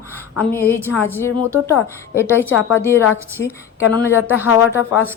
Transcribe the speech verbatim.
আমি এই ঝাঁঝরির মতোটা এটাই চাপা দিয়ে রাখছি, কেননা যাতে হাওয়াটা পাস